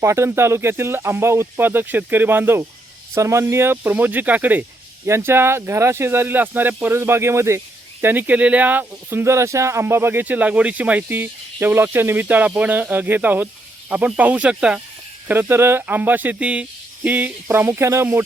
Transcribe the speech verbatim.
पाटण तालुक्यातील आंबा उत्पादक शेतकरी बांधव सन्माननीय प्रमोदजी काकडे यांच्या घराशेजारील असणाऱ्या परसबागेमध्ये त्यांनी केलेल्या सुंदर अशा आंबाबागेची लागवडीची माहिती या व्लॉगच्या निमित्तानं आपण घेत आहोत। आपण पाहू शकता खरं तर आंबा शेती ही प्रामुख्यानं मोठ्या